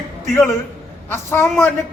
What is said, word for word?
വ്യക്തികള് അസാമാന്യ